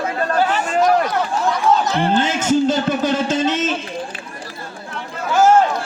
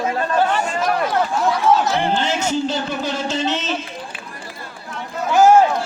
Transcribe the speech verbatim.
एक सुंदर पकड होतानी